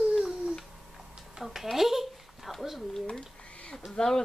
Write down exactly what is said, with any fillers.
Okay, that was weird.